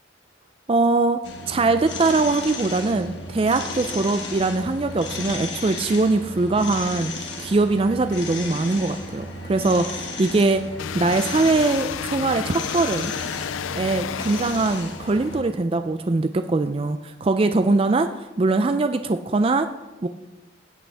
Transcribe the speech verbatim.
어, 잘 됐다라고 하기보다는 대학교 졸업이라는 학력이 없으면 애초에 지원이 불가한 기업이나 회사들이 너무 많은 것 같아요. 그래서 이게 나의 사회생활의 첫걸음에 굉장한 걸림돌이 된다고 저는 느꼈거든요. 거기에 더군다나, 물론 학력이 좋거나, 뭐